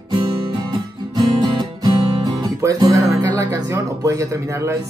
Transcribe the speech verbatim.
Y puedes volver a arrancar la canción o puedes ya terminarla.